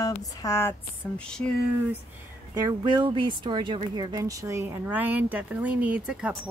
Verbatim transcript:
gloves, hats, some shoes. There will be storage over here eventually, and Ryan definitely needs a cup holder.